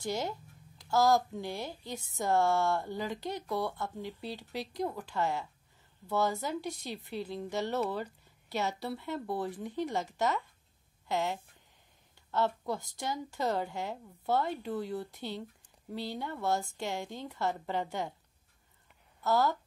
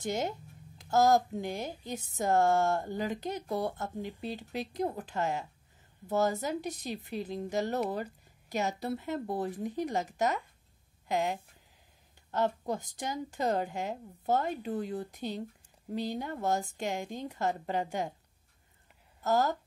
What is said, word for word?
बच्चे, आपने इस लड़के को अपनी पीठ पे क्यों उठाया? Wasn't she feeling the load? क्या तुम्हें बोझ नहीं लगता है? अब क्वेश्चन थर्ड है, Why do you think Meena was carrying her brother? आप